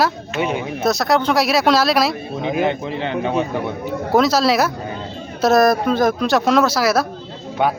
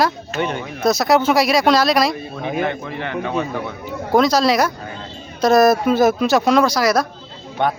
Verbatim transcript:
तर सकाळपासून काही गिऱ्हाईक कोणी आले का नाही? कोणी चालले नाही का? तर तुमचा तुमचा फोन नंबर सांगा आता.